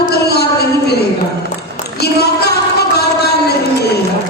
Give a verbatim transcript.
कहीं और नहीं मिलेगा, ये मौका आपको बार बार नहीं मिलेगा।